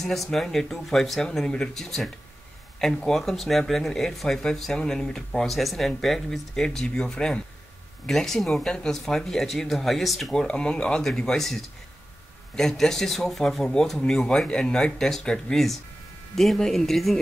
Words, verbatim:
Snapdragon eight two five seven nanometer chipset and Qualcomm Snapdragon eight five five seven nanometer processor and packed with eight G B of RAM. Galaxy Note ten Plus five G achieved the highest score among all the devices that tested so far for both of new wide and night test categories, thereby increasing